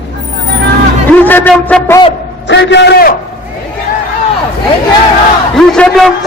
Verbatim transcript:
이재명 재판 재개하라! 재개하라! 재개하라! 이재명